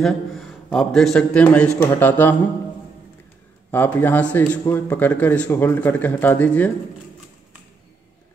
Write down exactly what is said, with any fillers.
है। आप देख सकते हैं, मैं इसको हटाता हूँ। आप यहाँ से इसको पकड़कर इसको होल्ड करके हटा दीजिए।